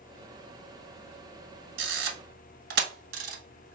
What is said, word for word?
(no speech)